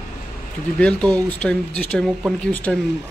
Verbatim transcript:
क्योंकि बेल तो उस टाइम जिस टाइम ओपन की उस टाइम